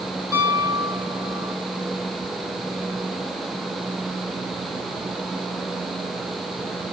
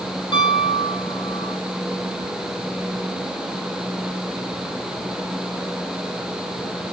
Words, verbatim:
(no speech)